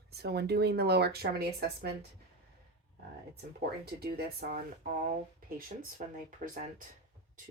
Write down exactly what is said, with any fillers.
So when doing the lower extremity assessment, uh, it's important to do this on all patients when they present